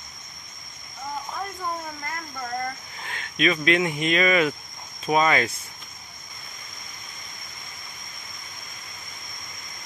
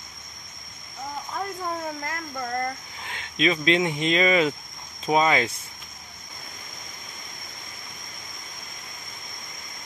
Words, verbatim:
Uh, I don't remember. You've been here twice.